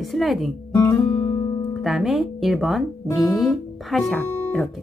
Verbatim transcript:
슬라이딩. 그 다음에 일 번 미, 파샵 이렇게